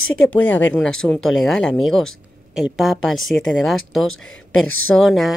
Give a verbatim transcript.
Sí que puede haber un asunto legal, amigos. El Papa, el siete de bastos, personas